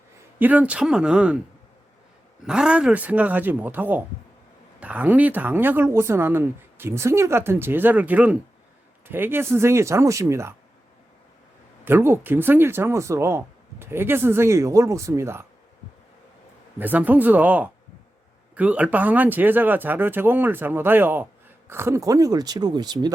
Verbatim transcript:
이런 참마는 나라를 생각하지 못하고 당리당략을 우선하는 김성일 같은 제자를 기른 퇴계선생의 잘못입니다. 결국 김성일 잘못으로 퇴계선생의 욕을 먹습니다. 매산펑수도 그 얼빵한 제자가 자료 제공을 잘못하여 큰 곤욕을 치르고 있습니다.